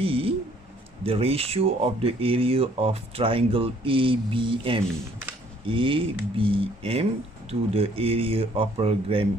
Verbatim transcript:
be the ratio of the area of triangle A B M. A B M to the area of parallelogram